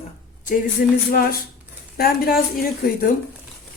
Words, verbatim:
Cevizimiz var. Ben biraz iri kıydım.